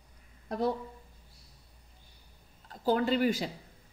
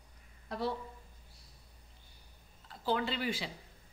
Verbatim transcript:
അപ്പോൾ കോൺട്രിബ്യൂഷൻ